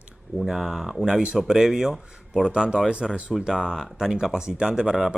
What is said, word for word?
una, un aviso previo, por tanto a veces resulta tan incapacitante para la